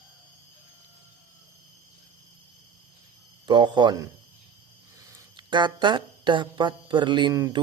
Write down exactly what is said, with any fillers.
pohon. Kata dapat berlindung